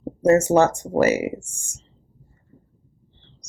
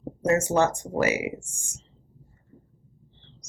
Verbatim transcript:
There's lots of ways.